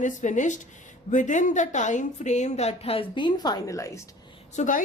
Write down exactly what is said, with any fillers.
is finished within the time frame that has been finalized. So guys,